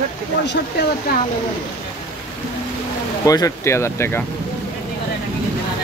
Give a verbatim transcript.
পঁয়ষট্টি হাজার টাকা।